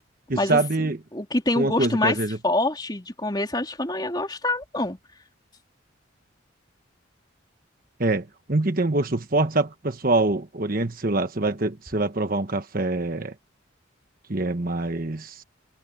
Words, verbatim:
E Mas assim, sabe o que tem um uma gosto coisa que às mais vezes eu... forte de começo, eu acho que eu não ia gostar, não. É, um que tem um gosto forte, sabe que o pessoal orienta, sei lá, você vai ter, você vai provar um café que é mais